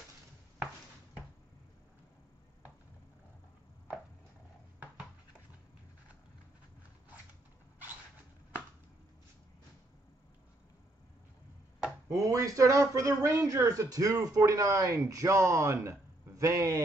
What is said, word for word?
We start out for the Rangers at two forty-nine, John Van